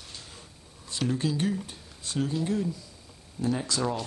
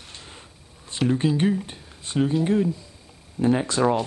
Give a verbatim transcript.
It's looking good. It's looking good. The necks are all